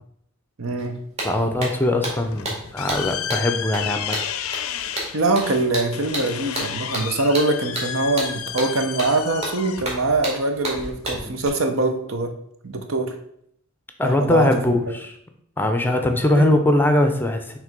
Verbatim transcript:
مم. لا هو طه دسوقي اصلا آه، بحبه يعني عامة. لا هو كان فيلم لذيذ عامة، بس أنا بقول لك إن إن هو هو كان معاه طه دسوقي، كان معاه الراجل اللي كان في مسلسل بالطو ده، الدكتور الواد أحمد ده عاطف. بحبوش. آه، مش عارف تمثيله حلو وكل حاجة بس بحس